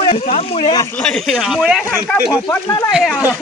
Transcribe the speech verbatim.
मुळ्यासारखा भोपटला